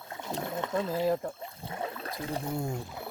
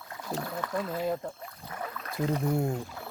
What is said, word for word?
മേയോട്ടോ ചെറുതൂ